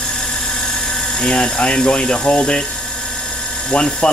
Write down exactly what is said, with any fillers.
And I am going to hold it one funnel